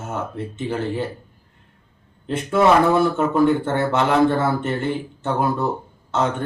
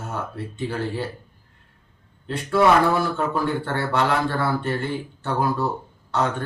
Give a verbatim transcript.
ವ್ಯಕ್ತಿಗಳಿಗೆ ಎಷ್ಟೋ ಹಣವನ್ನು ಕಳ್ಕೊಂಡಿರ್ತಾರೆ. ಬಾಲಾಂಜನ ಅಂತೇಳಿ ತಗೊಂಡು, ಆದರೆ